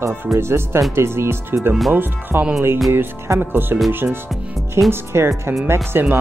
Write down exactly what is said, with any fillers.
of resistant disease to the most commonly used chemical solutions, KingsCare can maximize